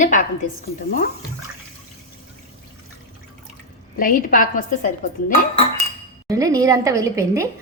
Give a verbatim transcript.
పాకం తీసుకుంటాము. లైట్ పాకం వస్తే సరిపోతుంది. నీరంతా వెళ్ళిపోయింది.